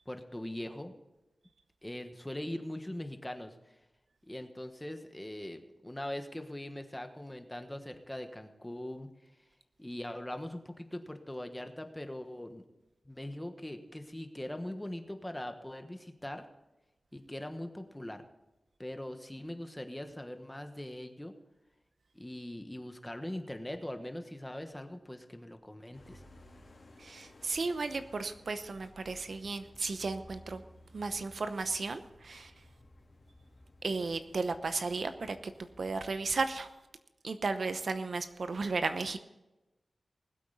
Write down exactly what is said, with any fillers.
Puerto Viejo, eh, suele ir muchos mexicanos. Y entonces, eh, una vez que fui, me estaba comentando acerca de Cancún y hablamos un poquito de Puerto Vallarta, pero me dijo que, que sí, que era muy bonito para poder visitar y que era muy popular. Pero sí me gustaría saber más de ello y, y buscarlo en internet, o al menos si sabes algo, pues que me lo comentes. Sí, vale, por supuesto, me parece bien. Si ya encuentro más información, eh, te la pasaría para que tú puedas revisarla. Y tal vez te animes por volver a México.